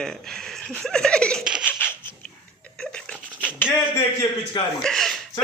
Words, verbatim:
ये देखिए पिचकारी।